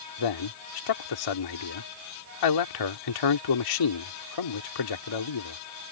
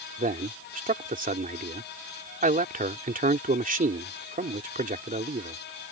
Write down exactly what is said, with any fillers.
Then, struck with a sudden idea, I left her and turned to a machine from which projected a lever.